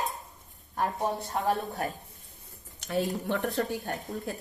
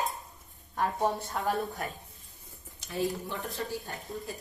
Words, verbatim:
আর পম শাক আলু খায়, এই মটরশুঁটি খায়, কুল খেতে